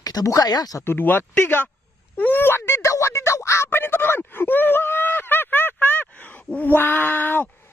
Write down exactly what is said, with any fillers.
Kita buka ya. Satu, dua, tiga. Wadidaw, wadidaw. Apa ini teman-teman? Wow. Wow.